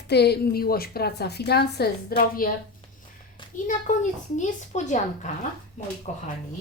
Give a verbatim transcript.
miłość, praca, finanse, zdrowie. I na koniec niespodzianka, moi kochani.